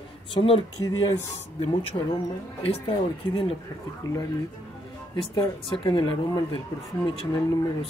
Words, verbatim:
Son orquídeas de mucho aroma. Esta orquídea en lo particular, esta sacan el aroma del perfume Chanel número